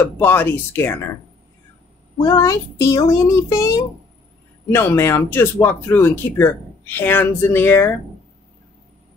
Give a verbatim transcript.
a body scanner. Will I feel anything? No, ma'am. Just walk through and keep your hands in the air.